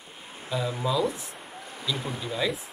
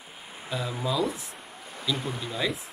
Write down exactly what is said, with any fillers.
a mouse input device.